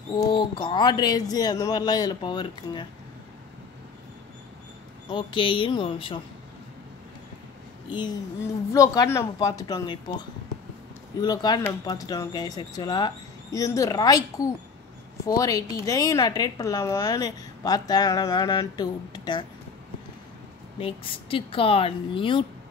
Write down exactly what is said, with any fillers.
ஓ God rage அந்த மாதிரிலாம் இதில் பவர் இருக்குங்க. ஓகே இருங்க ஒரு நிமிஷம். இவ்வளோ கார்டு நம்ம பார்த்துட்டோங்க. இப்போது இவ்வளோ கார்டு நம்ம பார்த்துட்டோம் கைஸ். ஆக்சுவலாக இது வந்து ராய்க்கு ஃபோர் எயிட்டி இதையும் நான் ட்ரேட் பண்ணலாமான்னு பார்த்தேன், ஆனால் வேணான்ட்டு விட்டுட்டேன். Next card mute